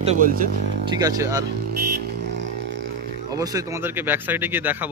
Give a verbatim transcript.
বলছে। ঠিক আছে, আর অবশ্যই তোমাদেরকে ব্যাক সাইডে গিয়ে দেখাবো।